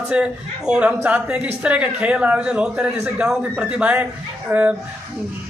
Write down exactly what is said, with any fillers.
से। और हम चाहते हैं कि इस तरह के खेल आयोजन होते रहे, जिससे गांव की प्रतिभाएं